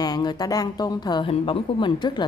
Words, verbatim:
Người ta đang tôn thờ hình bóng của mình rất là